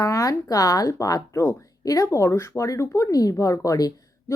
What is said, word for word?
স্থান, কাল, পাত্র এরা পরস্পরের উপর নির্ভর করে।